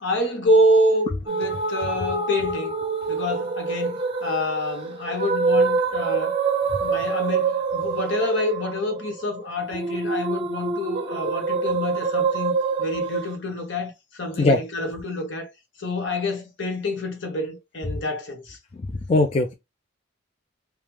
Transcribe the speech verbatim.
I'll go with uh, painting because again, um, I would want uh, my I mean whatever I, whatever piece of art I create, I would want to uh, want it to emerge as something very beautiful to look at, something Yeah. very colorful to look at. So I guess painting fits the bill in that sense. Okay. Okay.